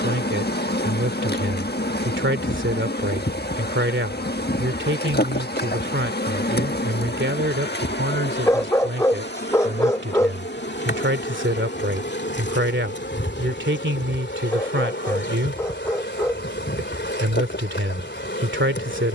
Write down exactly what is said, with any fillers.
blanket and lifted him. He tried to sit upright and cried out, "You're taking me to the front, aren't you?" And we gathered up the corners of his blanket and lifted him. He tried to sit upright and cried out, "You're taking me to the front, aren't you?" And lifted him. He tried to sit